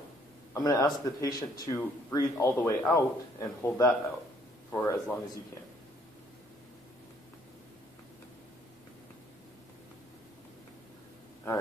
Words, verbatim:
I'm going to ask the patient to breathe all the way out and hold that out for as long as you can.